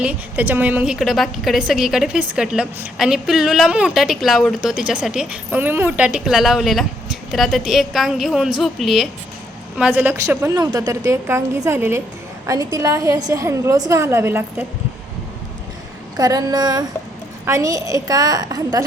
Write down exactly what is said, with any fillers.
त्याच्यामुळे मग इकडं बाकीकडे सगळीकडे फिसकटलं आणि पिल्लूला मोठा टिकला आवडतो तिच्यासाठी, मग मी मोठा टिकला लावलेला. तर आता ती एकांगी होऊन झोपली आहे, माझं लक्ष पण नव्हतं तर ते एकांगी झालेले. आणि तिला हे असे हँडग्लोव्ज घालावे लागतात कारण आणि एका हाताला